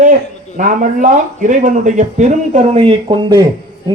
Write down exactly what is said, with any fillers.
நாமெல்லாம் இறைவனுடைய பெரும் கருணையை கொண்டு